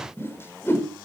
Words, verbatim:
(no speech)